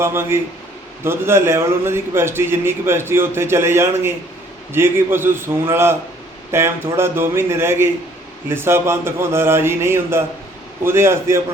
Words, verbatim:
ਪਾਵਾਂਗੇ ਦੁੱਧ ਦਾ ਲੈਵਲ ਉਹਨਾਂ ਦੀ ਕਪੈਸਿਟੀ ਜਿੰਨੀ ਕਪੈਸਿਟੀ ਉੱਥੇ ਚਲੇ ਜਾਣਗੇ। ਜੇ ਕੋਈ ਪਸ਼ੂ ਸੂਣ ਵਾਲਾ ਟਾਈਮ ਥੋੜ੍ਹਾ ਦੋ ਮਹੀਨੇ ਰਹਿ ਗਏ ਲਿੱਸਾਪਨ ਦਿਖਾਉਂਦਾ ਰਾਜੀ ਨਹੀਂ ਹੁੰਦਾ ਉਹਦੇ ਵਾਸਤੇ ਆਪਣਾ